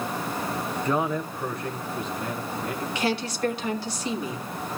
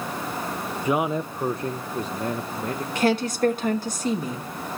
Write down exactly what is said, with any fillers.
John F. Pershing was a man of commitment. Can't he spare time to see me?